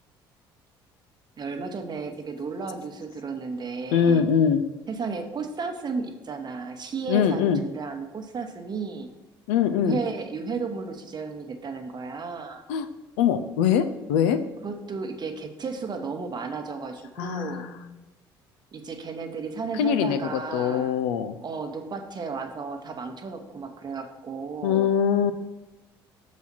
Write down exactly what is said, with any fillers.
네, 얼마 전에 되게 놀라운 뉴스 들었는데 응, 세상에 꽃사슴 있잖아. 응, 시에 자주 응, 등장하는 꽃사슴이 응, 응. 유해, 유해동물로 지정이 됐다는 거야. 어머, 왜? 왜? 그것도 이게 개체수가 너무 많아져가지고 아, 이제 걔네들이 산에 큰일이네, 살다가 그것도. 어, 논밭에 와서 다 망쳐놓고 막 그래갖고 음,